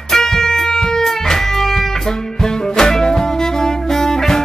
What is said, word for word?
(no speech)